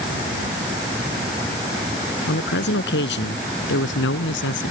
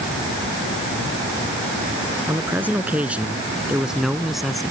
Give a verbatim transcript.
On the present occasion, there was no necessity